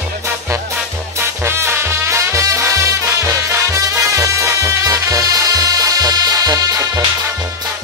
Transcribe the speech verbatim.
(no speech)